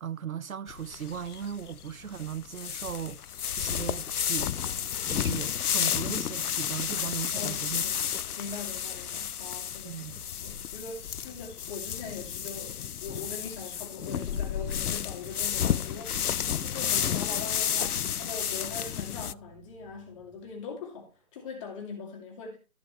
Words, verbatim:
嗯，可能相处习惯，因为我不是很能接受一些体，就是种族的一些体征非常明显的疾病。明白明白明白。好，这个就是就是我之前也是就我我跟你想的差不多，我就感觉我肯定会找一个中国人，因为就是从小到大的话，然后我觉得他的成长环境啊什么的都跟你都不同，就会导致你们肯定会